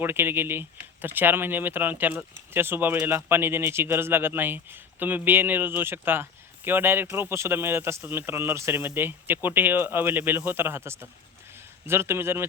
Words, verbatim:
लागवड केली गेली तर चार महिने मित्रांनो त्याला त्या सुबाबळीला पाणी देण्याची गरज लागत नाही. तुम्ही बियाणे रोजू शकता किंवा डायरेक्ट रोपंसुद्धा मिळत असतात मित्रांनो नर्सरीमध्ये, ते कुठेही अवेलेबल होत राहत असतात. जर तुम्ही जर